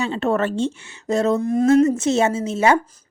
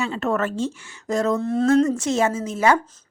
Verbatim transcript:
അങ്ങോട്ട് ഉറങ്ങി. വേറെ ഒന്നും ചെയ്യാൻ നിന്നില്ല.